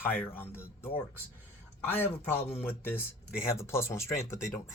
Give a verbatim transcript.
higher on the, the orcs. I have a problem with this. They have the plus one strength, but they don't